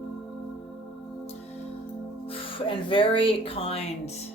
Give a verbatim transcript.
And very kind